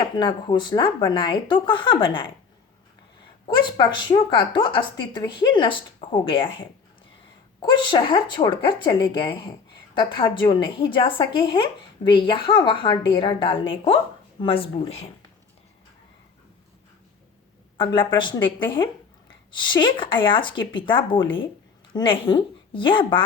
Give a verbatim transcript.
अपना घोंसला बनाए तो कहाँ बनाए। कुछ पक्षियों का तो अस्तित्व ही नष्ट हो गया है। कुछ शहर छोड़कर चले गए हैं तथा जो नहीं जा सके हैं वे यहाँ वहाँ डेरा डालने को मजबूर हैं। अगला प्रश्न देखते हैं। शेख अयाज के पिता बोले, नहीं, यह बात